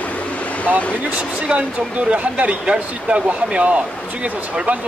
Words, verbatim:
아, 백육십 시간 정도를 한 달에 일할 수 있다고 하면 그 중에서 절반 정도